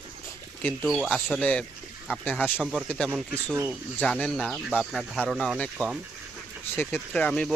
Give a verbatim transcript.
কিন্তু আসলে আপনি হাঁস সম্পর্কে তেমন কিছু জানেন না বা আপনার ধারণা অনেক কম, সেক্ষেত্রে আমি